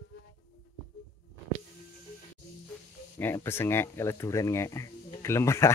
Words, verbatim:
Ngek pesen ngek kalau durian ngek gelem ora.